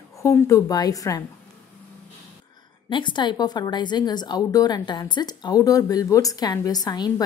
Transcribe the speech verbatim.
whom to buy from. Next type of advertising is outdoor and transit. Outdoor billboards can be assigned by